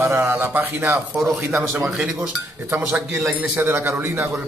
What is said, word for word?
Para la página Foro Gitanos Evangélicos, estamos aquí en la Iglesia de la Carolina con el